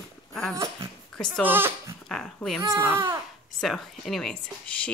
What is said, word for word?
um, Crystal, uh, Liam's mom. So anyways, she